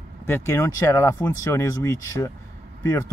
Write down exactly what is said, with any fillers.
perché non c'era la funzione switch peer to